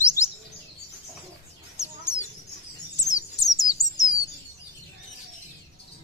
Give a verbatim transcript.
(no speech)